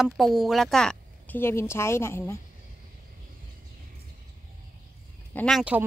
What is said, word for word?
ตำปูแล้วก็ที่ยายพินใช้นะเห็นไหมแล้วนั่งชม